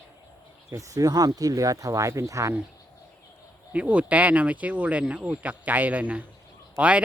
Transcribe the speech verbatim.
จะซื้อห้อมที่เหลือถวายเป็นทานนี่อู้แต้นะไม่ใช่อู้เล่นนะอู้จักใจเลยนะปล่อย